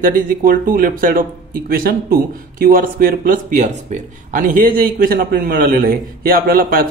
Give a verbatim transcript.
That is equal to left side of equation two Q R square plus P R square. आणि हे जे equation आपल्याला मिळालेलं आहे हे आपल्याला